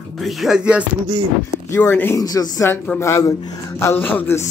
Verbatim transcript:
Because yes, indeed, you are an angel sent from heaven. I love this